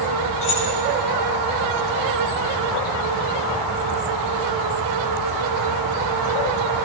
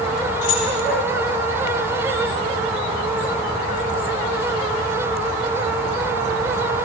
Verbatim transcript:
(no speech)